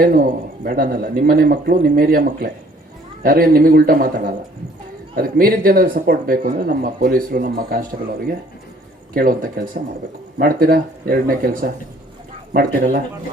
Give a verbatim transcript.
ಏನು ಬೇಡ ಅನ್ನಲ್ಲ, ನಿಮ್ಮನೆ ಮಕ್ಕಳು ನಿಮ್ಮ ಏರಿಯಾ ಮಕ್ಕಳೇ, ಯಾರು ಏನು ನಿಮಗೆ ಉಲ್ಟಾ ಮಾತಾಡಲ್ಲ. ಅದಕ್ಕೆ ಮೀರಿದ್ದೇನಾದ್ರೂ ಸಪೋರ್ಟ್ ಬೇಕು ಅಂದರೆ ನಮ್ಮ ಪೊಲೀಸರು ನಮ್ಮ ಕಾನ್ಸ್ಟೇಬಲ್ ಅವರಿಗೆ ಕೇಳುವಂಥ ಕೆಲಸ ಮಾಡಬೇಕು. ಮಾಡ್ತೀರಾ? ಎರಡನೇ ಕೆಲಸ ಮಾಡ್ತೀರಲ್ಲ?